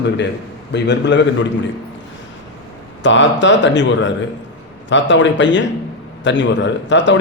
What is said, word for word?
கிடையாது. பை வெர்பலாகவே கண்டுபிடிக்க முடியும். தாத்தா தண்ணி போடுறாரு, தாத்தாவுடைய பையன் தண்ணி போடுறாரு, தாத்தாவுடைய